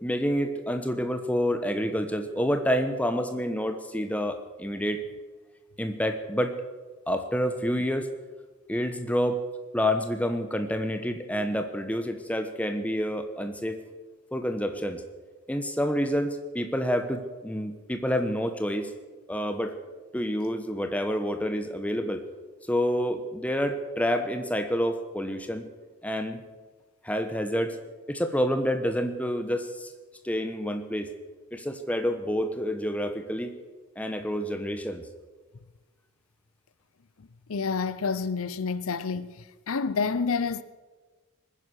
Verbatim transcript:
making it unsuitable for agriculture. Over time, farmers may not see the immediate impact, but after a few years, yields drop, plants become contaminated, and the produce itself can be uh, unsafe for consumption. In some regions, people have to mm, people have no choice uh, but to use whatever water is available. So they are trapped in cycle of pollution and health hazards. It's a problem that doesn't uh, just stay in one place. It's a spread of both uh, geographically and across generations. Yeah, across generation, exactly. And then there is